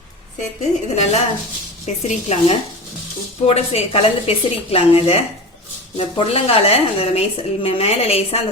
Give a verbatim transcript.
சேர்த்து இது நல்லா பெசரிக்கலாங்க. உப்போட சே கலந்து பெசரிக்கலாங்க. இதை இந்த பொடலங்கால அந்த மேலே லேசாக அந்த